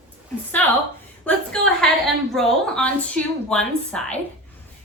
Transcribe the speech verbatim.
So let's go ahead and roll onto one side.